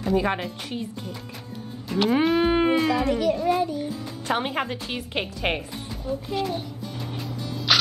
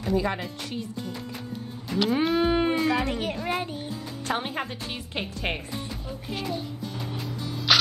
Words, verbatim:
And we got a cheesecake. Mmm. We gotta get ready. Tell me how the cheesecake tastes. Okay.